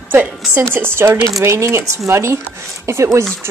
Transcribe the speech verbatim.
But since it started raining, it's muddy. If it was